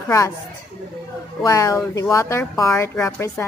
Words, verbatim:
crust, while the water part represents